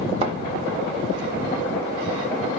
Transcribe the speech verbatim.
(no speech)